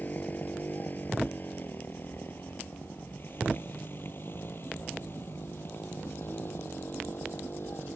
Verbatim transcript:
(no speech)